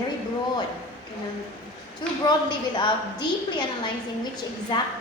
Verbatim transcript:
very broad, you know, too broadly without deeply analyzing which exact